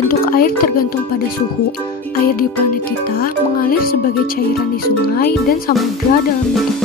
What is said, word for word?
Untuk air tergantung pada suhu. Air di planet kita mengalir sebagai cairan di sungai dan samudra dalam bentuk